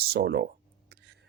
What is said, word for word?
solo.